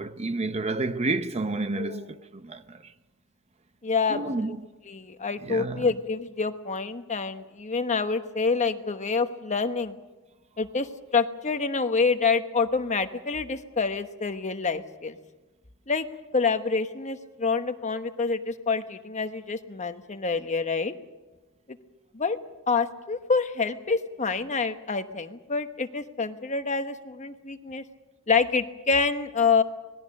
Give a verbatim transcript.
or email or rather greet someone in a respectful manner. Yeah, So, absolutely. I totally yeah, agree with your point, and even I would say, like, the way of learning, it is structured in a way that automatically discourages the real life skills. Like, collaboration is frowned upon because it is called cheating, as you just mentioned earlier, right? Bec- But asking for help is fine, I, I think, but it is considered as a student's weakness. Like, it can. Uh,